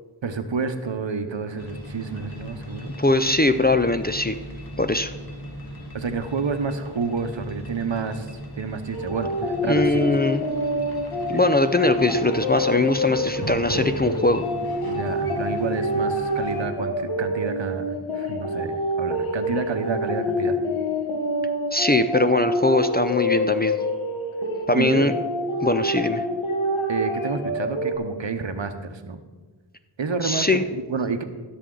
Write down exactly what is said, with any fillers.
presupuesto y todos esos chismes, ¿no? Seguro. Pues sí, probablemente sí, por eso. O sea que el juego es más jugoso, rollo, tiene más, tiene más chicha. Bueno, claro, sí. Mm, bueno, depende de lo que disfrutes más. A mí me gusta más disfrutar una serie que un juego. Ya, en plan, igual es más calidad, cuanti- cantidad, ca- no sé, hablar. Cantidad, calidad, calidad, cantidad. Sí, pero bueno, el juego está muy bien también. Y También, bueno, sí, dime. eh, que tengo escuchado que como que hay remasters, ¿no? Esos remasters, Sí, bueno, ¿y qué